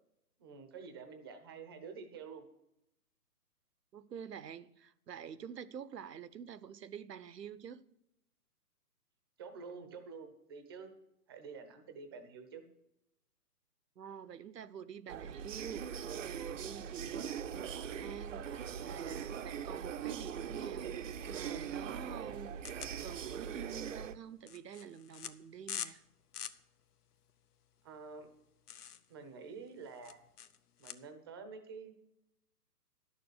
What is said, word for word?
Ừ, có gì để mình dặn hai hai đứa đi theo luôn. Ok bạn, vậy chúng ta chốt lại là chúng ta vẫn sẽ đi Bà Nà Hills chứ? Chốt luôn, chốt luôn, đi chứ. Phải đi Đà Nẵng thì đi Bà Nà Hills chứ. À, và chúng ta vừa đi Bà Nà Hills, vừa đi biển Hội An, và bạn còn một cái điểm nào mà nó gần gũi thiên nhiên hơn không? Tại vì đây là lần đầu mà mình đi mà. Ờ, mình nghĩ là mình nên tới mấy cái